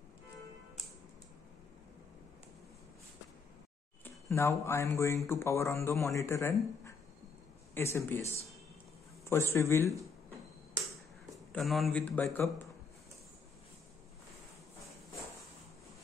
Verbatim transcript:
Now I am going to power on the monitor and S M P S. First we will turn on with backup.